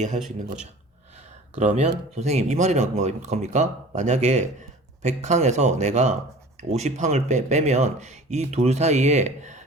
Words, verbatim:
할 수 있는 거죠. 그러면 선생님 이 말이란 겁니까? 만약에 백 항에서 내가 오십 항을 빼, 빼면 이 돌 사이에